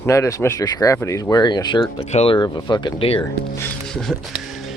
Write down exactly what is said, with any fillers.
Notice Mister Scrappety's wearing a shirt the color of a fucking deer.